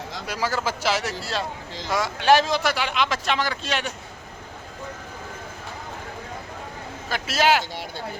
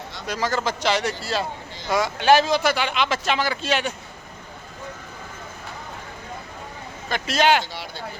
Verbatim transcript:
ਤੇ ਮਗਰ ਬੱਚਾ ਇਹਦੇ ਕੀ ਆ ਲੈ ਵੀ ਉੱਥੇ ਆ ਬੱਚਾ ਮਗਰ ਕੀ ਆ ਇਹਦੇ ਕੱਟੀ ਆ